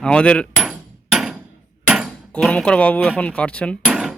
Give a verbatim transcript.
আমাদের কর্মকর বাবু এখন কাটছেন।